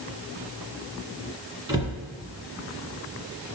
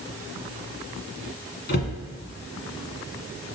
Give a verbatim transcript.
(no speech)